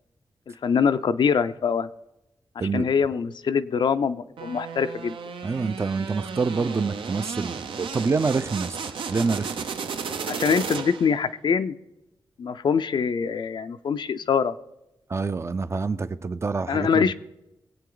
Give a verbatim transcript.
الفنانة القديرة هيفاء وهبي، عشان فيلم. هي ممثلة دراما م- محترفة جدا. ايوه، انت انت مختار برضو انك تمثل. طب ليه انا رخم يا اسطى؟ ليه انا رخم؟ عشان انت اديتني حاجتين ما فيهمش، يعني ما فيهمش إثارة. ايوه انا فهمتك، انت بتدور على انا الحاجات ماليش اللي